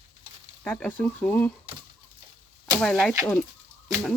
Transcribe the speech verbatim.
ตัดเอาสูงๆเอาไว้หลายต้นมัน